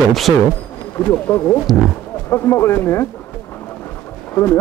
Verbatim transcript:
없어요. 물이 없다고? 네. 사수막을 했네. 그러면